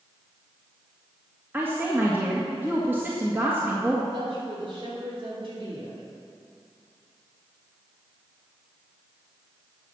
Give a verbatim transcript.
I say, my dear, you will persist in gossiping Oh, over such were the shepherds of Judea.